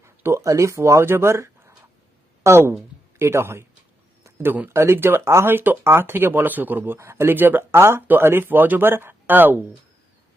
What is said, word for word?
তো আলিফ ওয়াও জবর আউ এটা হয়। দেখুন আলিফ জবর আ হয় তো আ থেকে বলা শুরু করব, আলিফ জবর আ তো আলিফ ওয়াও জবর আউ,